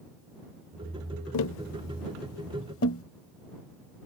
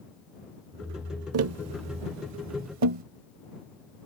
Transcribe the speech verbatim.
(no speech)